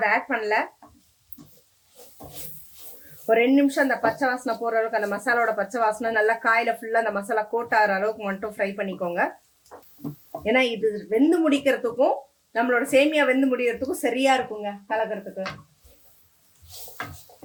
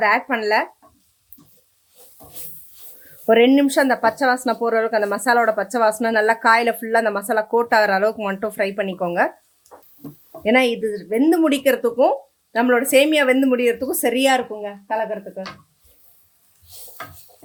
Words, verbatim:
Add பண்ணல. ஒரு ரெண்டு நிமிஷம் அந்த பச்சை வாசனை போகிற அளவுக்கு, அந்த மசாலாவோட பச்சை வாசனை நல்லா காயில் ஃபுல்லாக அந்த மசாலா கோட் ஆகிற அளவுக்கு மட்டும் ஃப்ரை பண்ணிக்கோங்க. ஏன்னா இது வெந்து முடிக்கிறதுக்கும் நம்மளோட சேமியா வெந்து முடிக்கிறதுக்கும் சரியாக இருக்குங்க கலக்கிறதுக்கு.